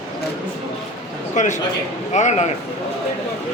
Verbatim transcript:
ఒక్క నిమిషం ఆగండి ఆగండి